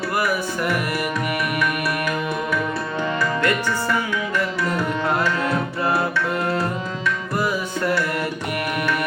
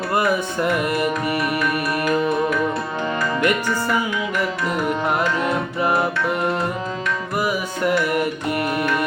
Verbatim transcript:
ਵਸੈ ਜੀਉ ਵਿੱਚ ਸੰਗਤ ਹਰਿ ਪ੍ਰਭ ਵਸੈ ਜੀਉ।